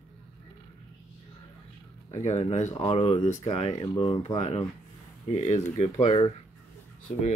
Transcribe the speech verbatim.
I got a nice auto of this guy in blue and platinum. He is a good player. So we